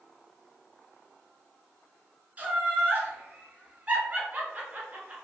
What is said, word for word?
(no speech)